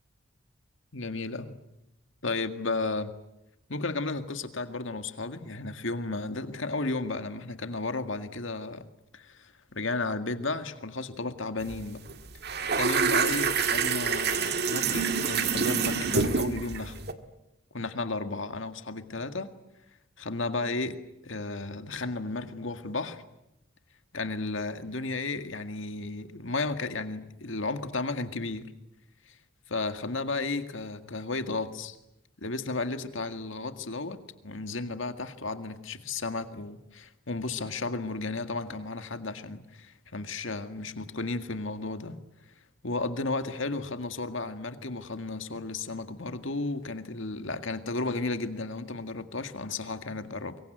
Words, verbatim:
جميل أوي. طيب آه، ممكن أكمل لك القصة بتاعت برضه أنا وأصحابي. يعني إحنا في يوم ده, ده كان أول يوم بقى لما إحنا كنا بره، وبعد كده رجعنا على البيت بقى عشان كنا خلاص يعتبر تعبانين بقى. تاني يوم بقى إيه، خدنا نخل، كنا مسافرين نخل. أول يوم نخل كنا إحنا الأربعة، أنا وأصحابي التلاتة. خدنا بقى إيه، آه، دخلنا بالمركب جوه في البحر. كان ال- الدنيا إيه يعني، المية ما كان يعني العمق بتاع المية كان كبير. فخدناها بقى ايه ك... كهواية غطس. لبسنا بقى اللبس بتاع الغطس دوت، ونزلنا بقى تحت وقعدنا نكتشف السمك و... ونبص على الشعب المرجانية. طبعا كان معانا حد عشان احنا مش مش متقنين في الموضوع ده. وقضينا وقت حلو، وخدنا صور بقى على المركب، وخدنا صور للسمك برضو. وكانت ال... لا كانت تجربة جميلة جدا. لو انت ما جربتهاش فأنصحك يعني تجربها.